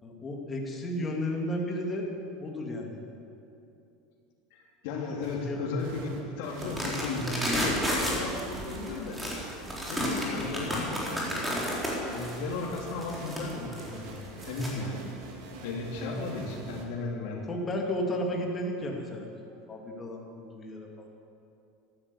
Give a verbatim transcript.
O eksi yönlerinden biri de odur yani. Yani evet, özellikle bir tarafta değil de şey e, genel olarak aslında avantajlar konuşuyoruz. Temiz yani. Şey yapmadığı için, yani denemedim ben. Çok belki o tarafa gitmedik ya mesela. Fabrikaların olduğu yere falan.